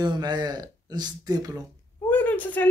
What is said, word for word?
معايا نشد ديبلوم. وين انت